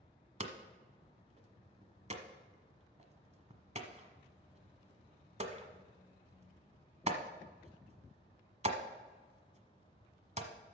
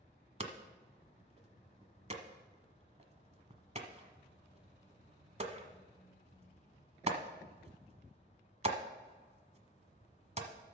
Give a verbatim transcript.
(no speech)